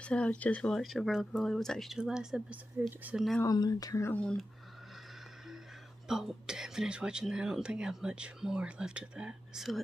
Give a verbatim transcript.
episode I just watched of Really Really was actually the last episode, so now I'm gonna turn on Bolt and finish watching that. I don't think I have much more left of that, so let's